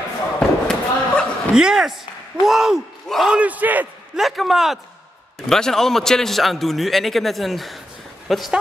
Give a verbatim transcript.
Yes! Wow! Holy shit! Lekker maat! Wij zijn allemaal challenges aan het doen nu en ik heb net een... Wat is dat?